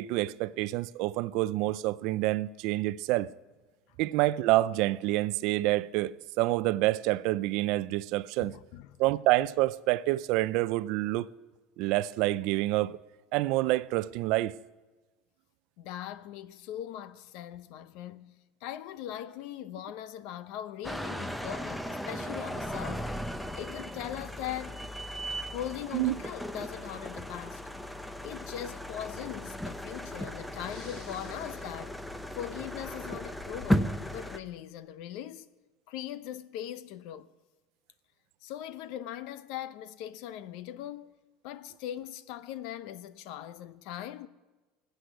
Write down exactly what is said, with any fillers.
to expectations often cause more suffering than change itself. It might laugh gently and say that uh, some of the best chapters begin as disruptions. From time's perspective, surrender would look less like giving up and more like trusting life. That makes so much sense, my friend. Time would likely warn us about how rarely we forgive, especially ourselves. It would tell us that holding on to guilt doesn't honor the past. It just poisons the future. The time would warn us that forgiveness is not approval, but release, and the release creates a space to grow. So it would remind us that mistakes are inevitable, but staying stuck in them is a choice, and time